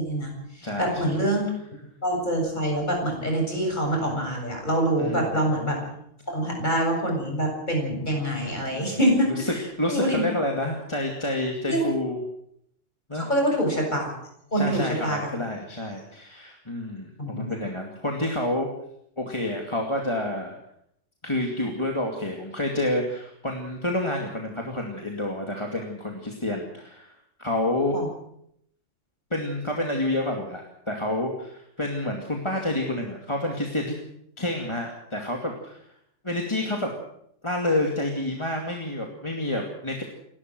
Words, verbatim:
เลยนะ ใชแบบเหมือนเรื่อง เราเจอใครแล้วแบบเหมือนเอเนอร์จีเขามันออกมาเลยอะ เรารู้แบบ อืม เราเหมือนแบบสัมผัสได้ว่าคนนี้แบบเป็นยังไง อะไร อย่างเงี้ย รู้สึก รู้สึก เขาเรียกอะไรนะ ใจ ใจ ใจฟู เนเาขาะ ก็เรียกว่าถูกชะตา คในถูช ๆ ๆ ก็ได้ ก็ได้ ใช่ อืม ผม มันเป็นอย่างงั้น คนที่เขาโอเคอะ เขาก็จะ คืออยู่ด้วยก็โอเค ผมเคยเจอคน เพื่อนร่วมงานอยู่คนหนึ่งครับ เป็นคนอินโด แต่เขาเป็นคนคริสเตียน เขา อ๋อ เป็น เขาเป็นอายุเยอะกว่าผมแหละ แต่เขาเป็นเหมือนคุณป้าใจดีคนหนึ่งอะ เขาเป็นคริสเตียนที่เคร่งมาก แต่เขาแบบ เอเนอร์จีเขาแบบร่าเริงใจดีมาก ไม่มีแบบ ไม่มีแบบ เนกะ